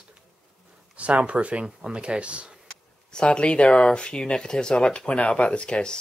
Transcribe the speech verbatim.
soundproofing on the case. Sadly, there are a few negatives I'd like to point out about this case.